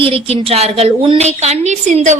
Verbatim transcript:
இருக்கின்றார்கள். உன்னை கண்ணீர் சிந்த